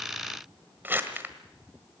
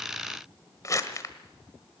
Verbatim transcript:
(no speech)